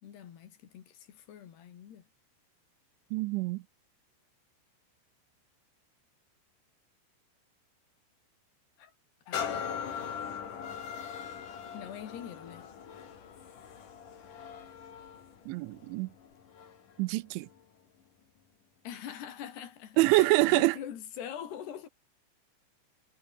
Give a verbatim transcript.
Ainda mais que tem que se formar ainda. Uhum. Ah, não é engenheiro, né? Hum. De quê? Produção.